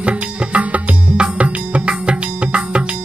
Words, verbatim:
(no speech)